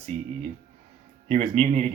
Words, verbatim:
C E. He was mutinied